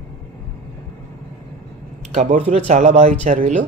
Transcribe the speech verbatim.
Cupboards కూడా చాలా బాగా ఇచ్చారు వీళ్ళు.